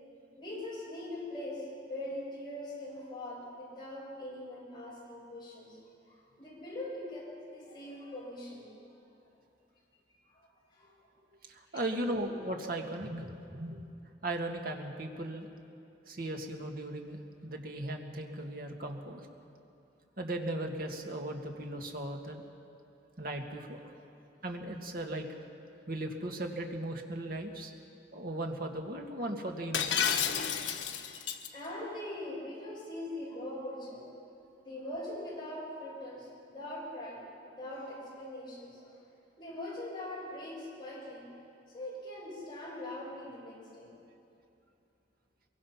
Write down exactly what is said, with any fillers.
We just need a place where the tears can fall without anyone asking questions. The pillow becomes the safe permission. Uh, you know what's iconic? Ironic, I mean, people see us, you know, during the day and think we are composed. Uh, They never guess uh, what the pillow saw the night before. I mean, it's uh, like we live two separate emotional lives, one for the world, one for the innocent. And the video sees the raw version, the version without filters, without pride, without explanations, the version that breaks quietly so it can stand loudly the next day.